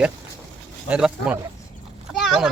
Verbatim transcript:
Eh, mana tu bah? Mana? Mana?